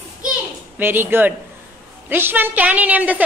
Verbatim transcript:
Skin. Very good. Rishwan, can you name the